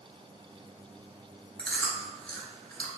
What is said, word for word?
(no speech)